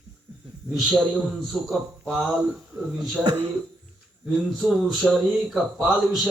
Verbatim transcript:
विषारी उंसू का पाल विषारी विंचू विषारी का पाल विषारी